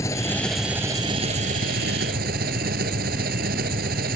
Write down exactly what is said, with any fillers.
(no speech)